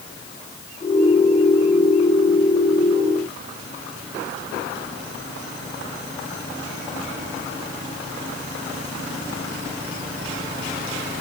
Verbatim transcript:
(no speech)